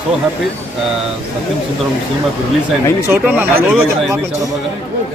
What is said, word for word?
So happy. సత్యం సుందరం cinema release అయింది. చాలా బాగా